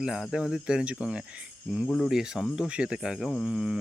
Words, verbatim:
இல்லை அதை வந்து தெரிஞ்சுக்கோங்க. உங்களுடைய சந்தோஷத்துக்காக உங்